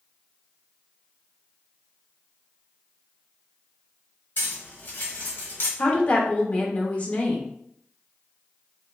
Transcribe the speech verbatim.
How did that old man know his name?